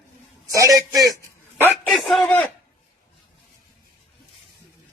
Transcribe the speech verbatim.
साडे एकतीस बत्तीसशे रुपये